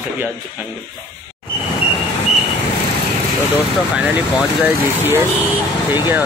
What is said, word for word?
सभी आज दिखाएंगे। तो दोस्तों फाइनली पहुंच गए जी सी एस, ठीक है।